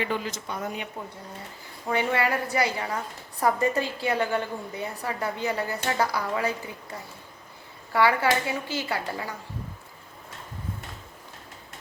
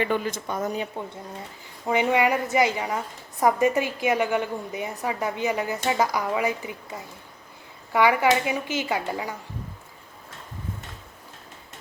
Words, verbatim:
ਡੋਲੂ 'ਚ ਪਾ ਦਿੰਦੀ ਹਾਂ, ਭੁੱਲ ਜਾਂਦੀ ਹਾਂ। ਹੁਣ ਇਹਨੂੰ ਐਨ ਰਝਾਈ ਜਾਣਾ। ਸਭ ਦੇ ਤਰੀਕੇ ਅਲੱਗ ਅਲੱਗ ਹੁੰਦੇ ਆ, ਸਾਡਾ ਵੀ ਅਲੱਗ ਹੈ। ਸਾਡਾ ਆਹ ਵਾਲਾ ਹੀ ਤਰੀਕਾ ਹੈ। ਕਾੜ ਕਾੜ ਕੇ ਇਹਨੂੰ ਘੀ ਕੱਢ ਲੈਣਾ।